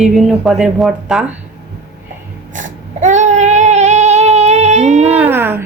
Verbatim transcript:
বিভিন্ন পদের ভর্তা। না